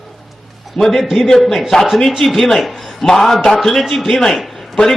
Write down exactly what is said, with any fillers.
मध्ये फी देत नाही, चाचणीची फी नाही, महा दाखल्याची फी नाही,